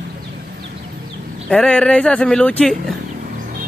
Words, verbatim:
Era era esa se me luchi.